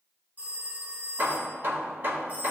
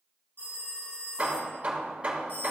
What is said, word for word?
(no speech)